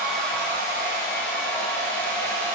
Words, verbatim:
(no speech)